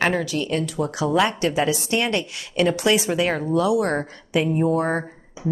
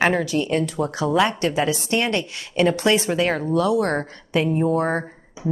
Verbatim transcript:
energy into a collective that is standing in a place where they are lower than your